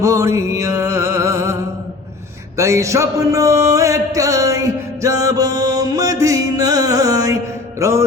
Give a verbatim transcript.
ভরিয়া তাই স্বপ্ন একটাই যাব মদিনায়।